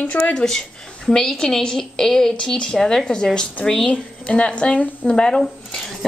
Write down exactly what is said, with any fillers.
droids, which make an A A T together because there's three in that thing in the battle.